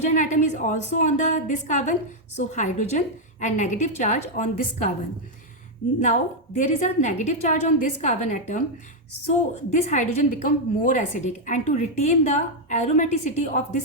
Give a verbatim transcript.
hydrogen atom is also on the this carbon, so hydrogen and negative charge on this carbon. Now there is a negative charge on this carbon atom, so this hydrogen become more acidic, and to retain the aromaticity of this